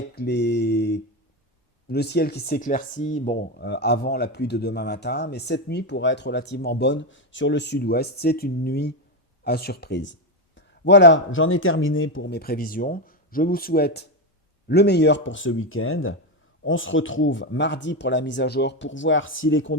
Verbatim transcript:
les... le ciel qui s'éclaircit, bon, euh, avant la pluie de demain matin, mais cette nuit pourrait être relativement bonne sur le sud-ouest. C'est une nuit à surprise. Voilà, j'en ai terminé pour mes prévisions. Je vous souhaite le meilleur pour ce week-end. On se retrouve mardi pour la mise à jour pour voir si les conditions